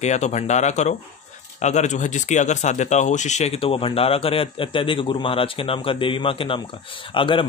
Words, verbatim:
कि या तो भंडारा करो, अगर जो है जिसकी अगर साध्यता हो शिष्य की तो वो भंडारा करे अत्यधिक गुरु महाराज के नाम का, देवी माँ के नाम का। अगर